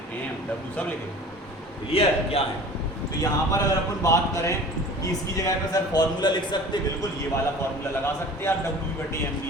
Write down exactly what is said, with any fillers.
M W सब लिखेंगे, clear क्या है। तो यहाँ पर अगर अपन बात करें कि इसकी जगह पर सर फॉर्मूला लिख सकते, बिल्कुल ये वाला फॉर्मूला लगा सकते हैं आप, डब्ल्यू बटे एम बी